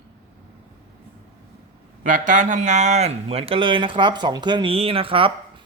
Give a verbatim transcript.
หลักการทำงานเหมือนกันเลยนะครับสองเครื่องนี้นะครับ